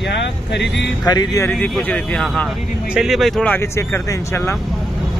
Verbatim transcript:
यहाँ खरीदी खरीदी खरीदी कुछ रहती है। हाँ हाँ, चलिए भाई थोड़ा आगे चेक करते हैं इंशाल्लाह।